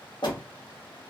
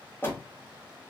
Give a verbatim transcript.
(no speech)